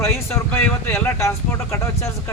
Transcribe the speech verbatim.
ಐದು ಸಾವಿರ ರೂಪಾಯಿ ಇವತ್ತು ಎಲ್ಲ ಟ್ರಾನ್ಸ್ಪೋರ್ಟ್ ಕಟ್ ಆಫ್ ಚಾರ್ಜ್